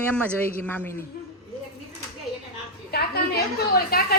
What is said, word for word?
એમ જ વહી ગઈ મામીની. કાકાને એમ તો હોય કાકા